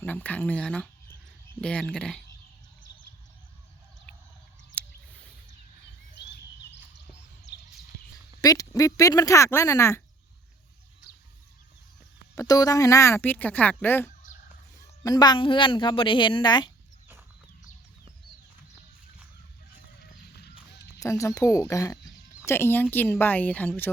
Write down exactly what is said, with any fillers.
น้ำขังเนื้อเนาะแดนก็ได้ปิดปิดปิดมันขักแล้วน่ะนะประตูตั้งให้หน้านะปิดขักๆเด้อมันบังเฮือนครับบ่ได้เห็นได้จันชมพูกะจะอีหยังกินใบท่านผู้ชม